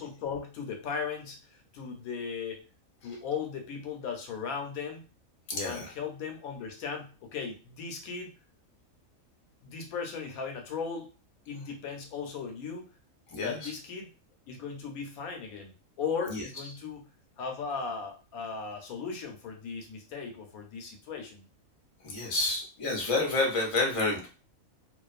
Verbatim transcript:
also talk to the parents, to the to all the people that surround them, and Yeah. help them understand. Okay, this kid, this person is having a trouble. It depends also on you that Yes. this kid is going to be fine again, or is going Yes. to have a, a solution for this mistake or for this situation. Yes. Yes. Very, very, very, very, very